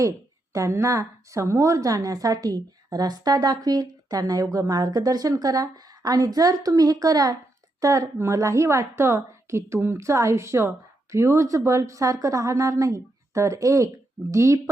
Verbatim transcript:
त्यांना समोर जाण्यासाठी रस्ता दाखवील, त्यांना योग्य मार्गदर्शन करा. आणि जर तुम्ही हे कराल तर मलाही वाटतं की तुमचं आयुष्य फ्यूज बल्बसारखं राहणार नाही, तर एक दीप